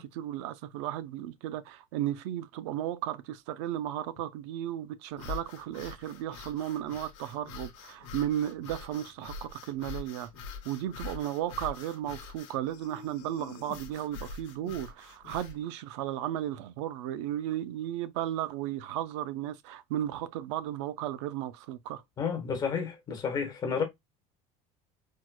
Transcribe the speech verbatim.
كتير، وللأسف الواحد بيقول كده إن في بتبقى مواقع بتستغل مهاراتك دي وبتشغّلك، وفي الآخر بيحصل نوع من أنواع التهرُّب من دفع مستحقاتك المالية، ودي بتبقى مواقع غير موثوقة، لازم إحنا نبلّغ بعض بيها ويبقى في دور حد يشرف على العمل الحُر، ي يبلّغ ويحذّر الناس من مخاطر بعض المواقع الغير موثوقة. آه، ده صحيح، ده صحيح. فأنا رأ